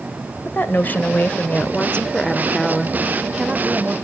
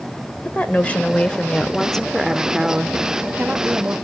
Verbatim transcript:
Put that notion away from you once and forever, Caroline. There cannot be a more